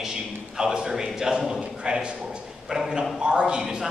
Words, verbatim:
issue how the survey doesn't look at credit scores. But I'm going to argue, it's not